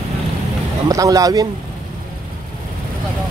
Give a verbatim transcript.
Matanglawin.